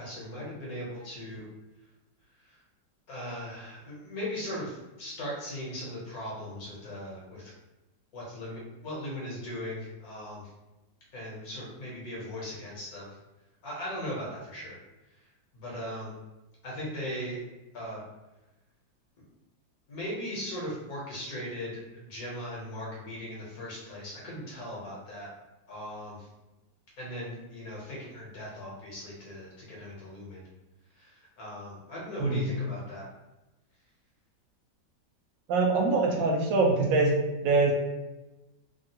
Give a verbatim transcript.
So you might have been able to uh, maybe sort of start seeing some of the problems with uh, with what Lumen, what Lumen is doing, um, and sort of maybe be a voice against them. I, I don't know about that for sure, but um, I think they uh, maybe sort of orchestrated Gemma and Mark meeting in the first place. I couldn't tell about that. Um, and then, you know, faking her death, obviously, to, to get into Lumen. Um, I don't know, what do you think about that? Um, I'm not entirely sure, because there's there's